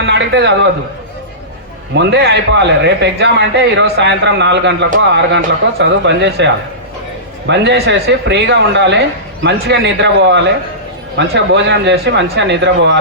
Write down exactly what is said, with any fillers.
అడిగితే చదవద్దు, ముందే అయిపోవాలి. రేపు ఎగ్జామ్ అంటే ఈరోజు సాయంత్రం నాలుగు గంటలకో ఆరు గంటలకో చదువు బంద్ చేసేయాలి. బంద్ చేసేసి ఫ్రీగా ఉండాలి, మంచిగా నిద్రపోవాలి, మంచిగా భోజనం చేసి మంచిగా నిద్రపోవాలి.